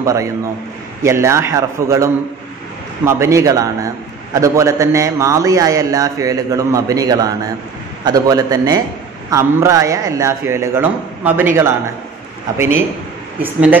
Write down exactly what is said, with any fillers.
പറയുന്നു. എല്ലാ ഹർഫുകളും മബ്നികളാണ്. അതുപോലെ തന്നെ മാളിയായ എല്ലാ ഫിഅലുകളും മബ്നികളാണ്. അതുപോലെ തന്നെ അംറായ എല്ലാ ഫിഅലുകളും മബ്നികളാണ്. അപ്പം ഇനി ഇസ്മിൻ്റെ